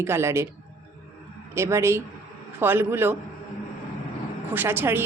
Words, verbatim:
কালারের। এবার এই ফলগুলো খোসা ছাড়িয়ে